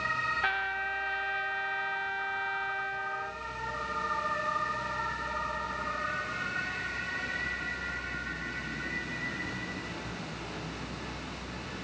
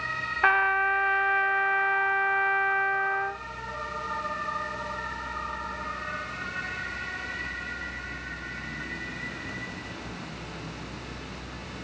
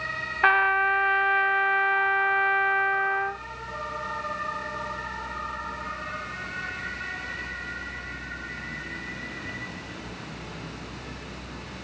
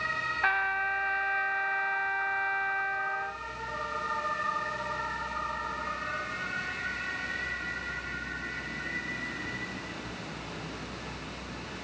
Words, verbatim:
(no speech)